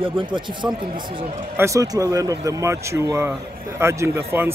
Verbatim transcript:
We are going to achieve something this season. I saw it was the end of the match you were urging the fans